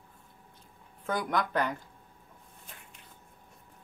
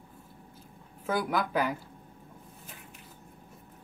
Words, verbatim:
Fruit mukbang.